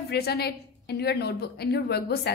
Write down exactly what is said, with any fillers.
written it in your notebook, in your workbook